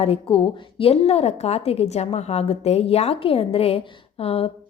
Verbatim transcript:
ತಾರೀಕು ಎಲ್ಲರ ಖಾತೆಗೆ ಜಮಾ ಆಗುತ್ತೆ. ಯಾಕೆ ಅಂದರೆ